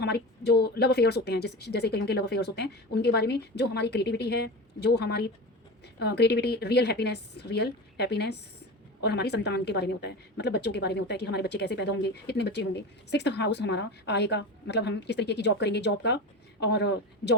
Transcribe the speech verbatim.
हमारी जो love affairs होते हैं, जैसे जैसे कईयों के लव अफेयर्स होते हैं, उनके बारे में, जो हमारी क्रिएटिविटी है, जो हमारी creativity, real happiness real happiness और हमारी संतान के बारे में होता है, मतलब बच्चों के बारे में होता है कि हमारे बच्चे कैसे पैदा होंगे, कितने बच्चे होंगे। सिक्स्थ हाउस हमारा आय का, मतलब हम किस तरीके की जॉब करेंगे, जॉब का, और जॉब